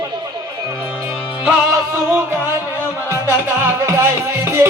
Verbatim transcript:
હા શું ગાને મારા દાદા ગાઈ દે